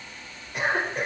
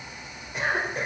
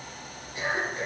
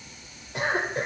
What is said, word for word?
(no speech)